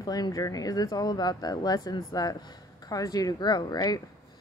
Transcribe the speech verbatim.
Flame journeys. It's all about the lessons that cause you to grow, right?